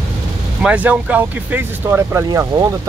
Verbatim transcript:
Mas é um carro que fez história para a linha Honda,